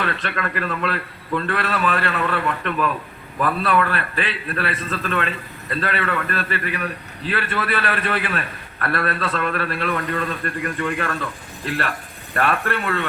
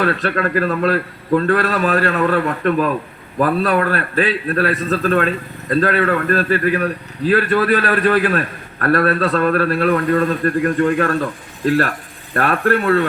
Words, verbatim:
ലക്ഷക്കണക്കിന് നമ്മൾ കൊണ്ടുവരുന്ന മാതിരിയാണ് അവരുടെ വട്ടും പാവും. വന്ന ഉടനെ ഡേയ് നിന്റെ ലൈസൻസ് എടുത്തിട്ട് പണി, എന്താണ് ഇവിടെ വണ്ടി നിർത്തിയിട്ടിരിക്കുന്നത്? ഈ ഒരു ചോദ്യമല്ല അവർ ചോദിക്കുന്നത്. അല്ലാതെ എന്താ സഹോദരൻ നിങ്ങൾ വണ്ടി ഇവിടെ നിർത്തിയിട്ടിരിക്കുന്നത് ചോദിക്കാറുണ്ടോ? ഇല്ല. രാത്രി മുഴുവൻ